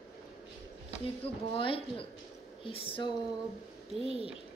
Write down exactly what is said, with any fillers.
You're a good boy. Look, he's so big.